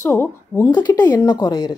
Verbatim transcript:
So உங்ககிட்ட என்ன குறை இருக்குது?